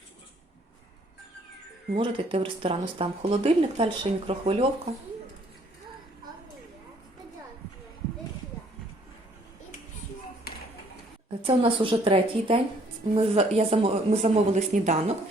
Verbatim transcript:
Можете йти в ресторан. Ось там холодильник, далі мікрохвильовка. Це у нас уже третій день. Ми, я замов, ми замовили сніданок.